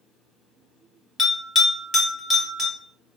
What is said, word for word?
(no speech)